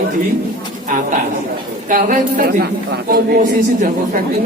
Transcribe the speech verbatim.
di atas. Karena itu tadi komposisi dan efek ini